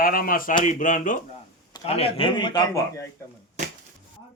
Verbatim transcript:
સારામાં સારી બ્રાન્ડો અને હેવી કાપડ